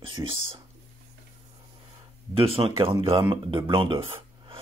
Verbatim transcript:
suisse. deux cent quarante grammes de blanc d'œuf.